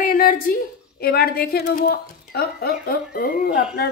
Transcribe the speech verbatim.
energy এবার দেখে নেবো আপনার